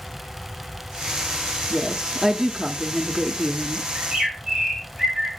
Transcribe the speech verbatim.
Yes, I do comprehend a great deal in it.